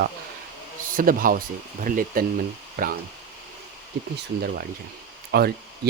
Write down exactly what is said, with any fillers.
सद्भाव से भर ले तन मन प्राण। कितनी सुंदर वाणी है। और